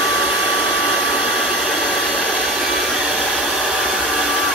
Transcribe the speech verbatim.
(no speech)